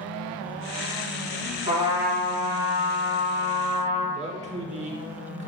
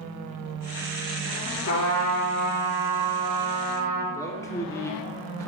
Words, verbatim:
Go to the